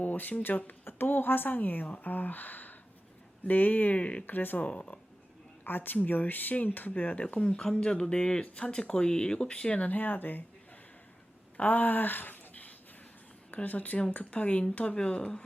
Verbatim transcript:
어, 심지어 또 화상이에요. 아, 내일 그래서 아침 열 시에 인터뷰해야 돼. 그럼 감자 너 내일 산책 거의 일곱 시에는 해야 돼. 아, 그래서 지금 급하게 인터뷰